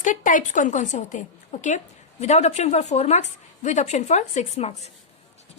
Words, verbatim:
के टाइप्स कौन कौन से होते हैं. Okay, without option for four marks, with option for six marks.